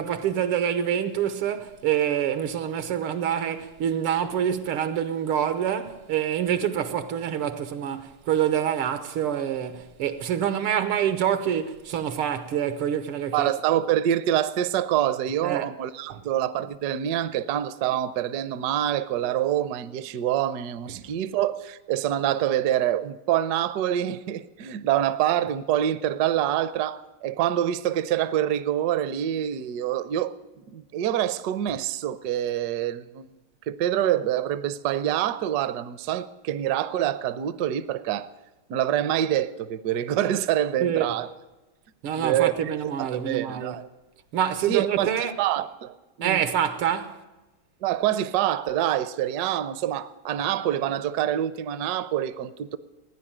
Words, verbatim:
partita della Juventus e mi sono messo a guardare il Napoli sperando di un gol e invece per fortuna è arrivato insomma quello della Lazio e, e secondo me ormai i giochi sono fatti, ecco, io credo che... Guarda, stavo per dirti la stessa cosa, io eh. ho mollato la partita del Milan che tanto stavamo perdendo male con la Roma in dieci uomini, uno schifo, e sono andato a vedere un po' il Napoli da una parte, un po' l'Inter dall'altra. E quando ho visto che c'era quel rigore lì, io, io, io avrei scommesso che, che Pedro avrebbe, avrebbe sbagliato. Guarda, non so che miracolo è accaduto lì, perché non l'avrei mai detto che quel rigore sarebbe sì. entrato. No, no, infatti meno male, meno male. Ma secondo sì, te... Fatta. Eh, è fatta? No, è quasi fatta, dai, speriamo. Insomma, a Napoli, vanno a giocare l'ultima a Napoli con tutto...